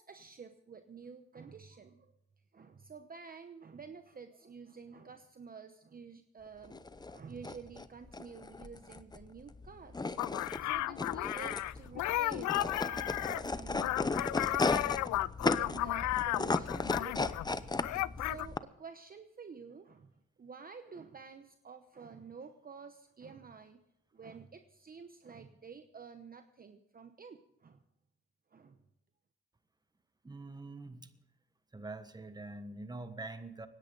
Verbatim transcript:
a shift with new condition. So bank benefits using customers us- uh, usually continue using the new cards. So the key is to retain So, a question for you: why do banks offer no cost E M I when it seems like they earn nothing from it? Mm, so well said. And you know, bank.